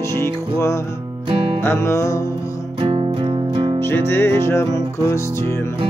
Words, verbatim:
J'y crois à mort. J'ai déjà mon costume